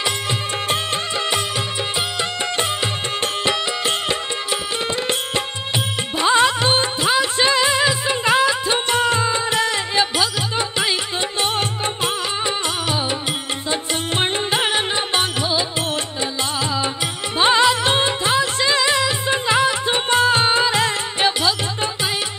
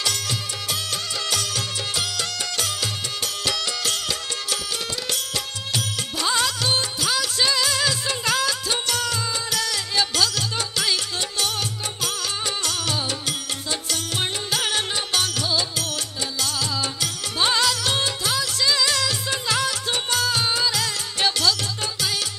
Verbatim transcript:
(no speech)